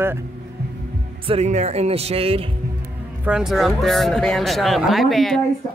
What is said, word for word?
Sitting there in the shade. Friends are up there in the band shell. My bad.